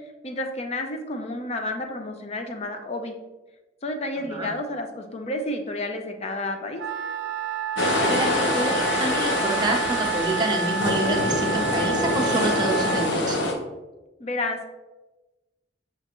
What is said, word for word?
mientras que nace es común una banda promocional llamada obit. Son detalles Ajá. ligados a las costumbres editoriales de cada país. Pero la escritura infantil y portadas cuando publican el mismo libro en distintos países o solo traducen el texto. Verás,